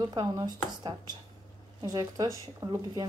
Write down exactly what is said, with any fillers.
w zupełności starczy. Jeżeli ktoś lubi więcej